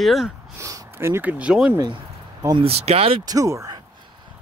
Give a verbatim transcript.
here and you could join me on this guided tour